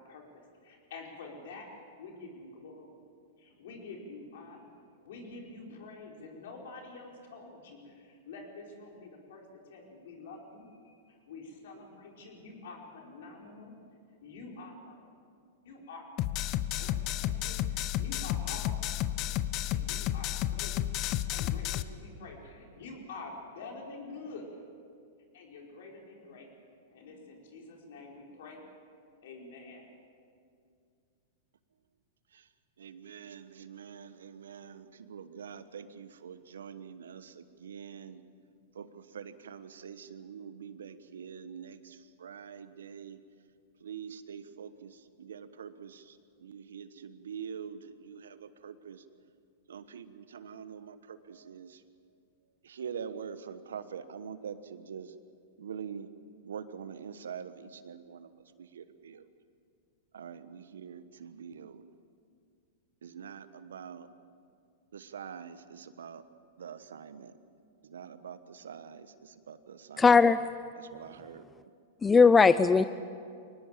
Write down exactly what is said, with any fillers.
purpose. And for that, we give you glory. We give you honor. We give you praise. If nobody else told you, let this room be the first to tell you we love you. We celebrate you. You are phenomenal. You are, you are, you are awesome. You are great. We pray. You are better than good, and you're greater than great. And it's in Jesus' name we pray. Amen. Amen, amen, amen. People of God, thank you for joining us again for Prophetic Conversation. We will be back here next Friday. Please stay focused. You got a purpose. You're here to build. You have a purpose. Some people be talking, I don't know what my purpose is. Hear that word from the prophet. I want that to just really work on the inside of each and every one of us. We're here to build. All right, we're here to build. It's not about the size, it's about the assignment. It's not about the size, it's about the assignment. Carter, That's what I heard. you're right, because when